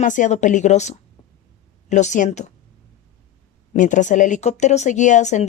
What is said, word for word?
demasiado peligroso. Lo siento. Mientras el helicóptero seguía ascendiendo